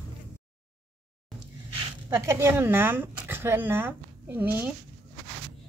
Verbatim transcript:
Paket yang enam, keenam ini